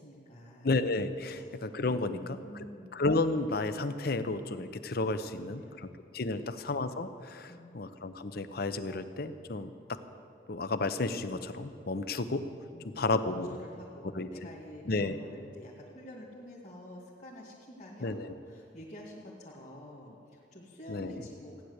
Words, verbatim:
네네. 약간 그런 거니까 그 그런 나의 상태로 좀 이렇게 들어갈 수 있는 그런 루틴을 딱 삼아서 뭔가 그런 감정이 과해지고 이럴 때 좀 딱 또 아까 말씀해 주신 것처럼 멈추고 좀 바라보고 그거를 이제 네. 네네. 네.